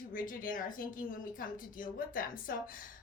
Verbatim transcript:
rigid in our thinking when we come to deal with them. So